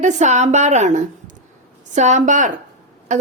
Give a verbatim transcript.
ഇത് സാമ്പാറാണ്. സാമ്പാർ